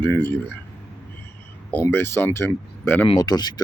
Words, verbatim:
Gördüğünüz gibi on beş santim benim motosiklet